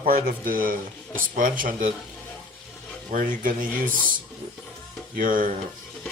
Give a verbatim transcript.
part of the, the sponge on the where you're gonna use your